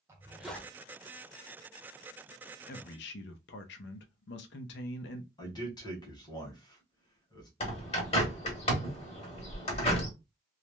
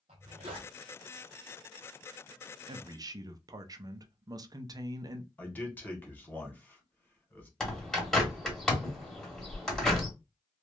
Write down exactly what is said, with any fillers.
Every sheet of parchment must contain an... I did take his life.